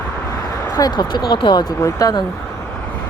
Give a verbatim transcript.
살이 더 찔 것 같아가지고 일단은